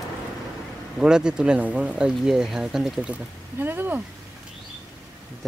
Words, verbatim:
গোড়াতে তুলে নাও, ইয়ে হ্যাঁ এখান থেকে কেটে দাও। এখানে দেবো?